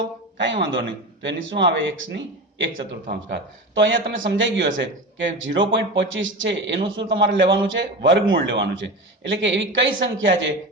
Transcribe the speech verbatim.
કાંઈ વાંધો નહીં, તો એની શું આવે x ની એક ચતુર્થાંશ ઘાત. તો અહીંયા તમે સમજાઈ ગયું હશે કે ઝીરો પોઈન્ટ પચીસ છે એનું શું તમારે લેવાનું છે, વર્ગમૂળ લેવાનું છે. એટલે કે એવી કઈ સંખ્યા છે